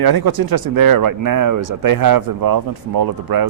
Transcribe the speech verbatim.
I think what's interesting there right now is that they have involvement from all of the browsers